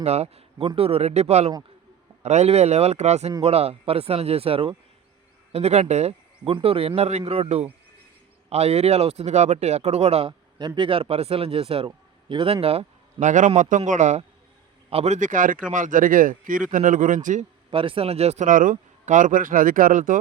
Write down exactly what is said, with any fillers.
Guntur Reddipalem railway level crossing కూడా పరిశీలన చేశారు. ఎందుకంటే గుంటూరు ఇన్నర్ రింగ్ రోడ్డు ఆ ఏరియాలో వస్తుంది కాబట్టి అక్కడ కూడా ఎంపీ గారు పరిశీలన చేశారు. ఈ విధంగా నగరం మొత్తం కూడా అభివృద్ధి కార్యక్రమాలు జరిగే తీరుతెన్నుల గురించి పరిశీలన చేస్తున్నారు కార్పొరేషన్ అధికారులతో.